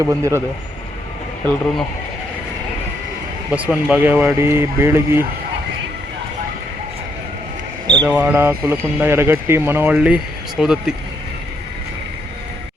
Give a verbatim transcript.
ಬಂದಿರೋದು ಎಲ್ಲರೂ ಬಸವನ ಬಾಗೇವಾಡಿ, ಬೀಳಗಿ, ಯದವಾಡ, ಕುಲಕುಂದ, ಯರಗಟ್ಟಿ, ಮನವಳ್ಳಿ, ಸೌದತ್ತಿ.